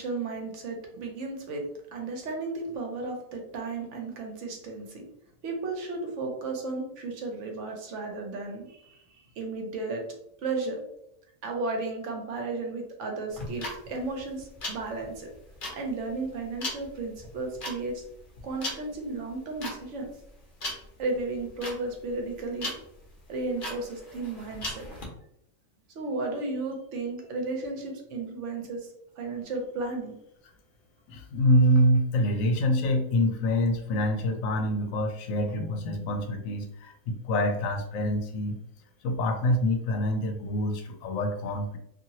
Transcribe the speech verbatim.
mindset begins with understanding the power of the time and consistency. People should focus on future rewards rather than immediate pleasure. Avoiding comparison with others keeps emotions balanced, and learning financial principles creates confidence in long term decisions. Reviewing progress periodically reinforces the mindset. So, what do you think relationships influences financial planning? Mm, the relationship influence financial planning because shared repos- responsibilities require transparency. So partners need to align their goals to avoid conflict.